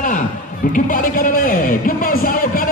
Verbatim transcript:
Dikembalikan oleh Gembas Alokana.